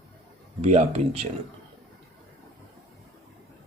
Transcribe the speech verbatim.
వ్యాపించెను.